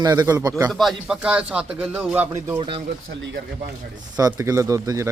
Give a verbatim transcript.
ਇਹਦੇ ਕੋਲ ਪੱਕਾ ਦੁੱਧ ਭਾਜੀ ਪੱਕਾ ਸੱਤ ਕਿਲੋ ਹੋਊਗਾ ਆਪਣੀ ਦੋ ਟਾਈਮ ਕੋ ਤਸੱਲੀ ਕਰਕੇ ਭਾਂ ਖੜੇ ਸੱਤ ਕਿਲੋ ਦੁੱਧ ਜਿਹੜਾ